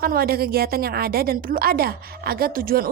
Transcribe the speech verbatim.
wadah kegiatan yang ada dan perlu ada agar tujuan